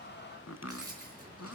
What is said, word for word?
(no speech)